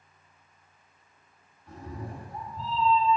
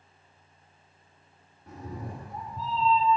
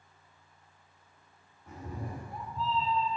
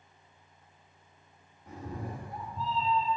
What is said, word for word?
(no speech)